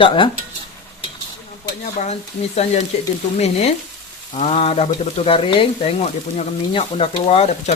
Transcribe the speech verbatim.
sedap ya. Nampaknya bahan tumisan yang Encik Din tumis ni, ha, dah betul-betul garing. Tengok dia punya minyak pun dah keluar, dah pecah